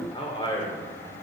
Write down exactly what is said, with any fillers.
How iron.